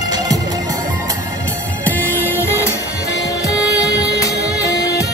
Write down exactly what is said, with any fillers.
(no speech)